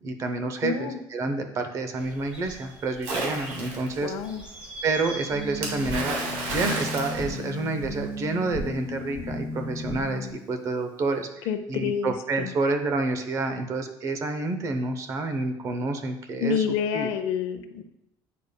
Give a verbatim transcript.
y también los jefes Oh. eran de parte de esa misma iglesia presbiteriana. Entonces, Guau. pero esa iglesia también era bien, está es es una iglesia lleno de de gente rica y profesionales y, pues, de doctores Qué y triste. profesores de la universidad. Entonces, esa gente no saben ni conocen qué es Ni idea sufrir. el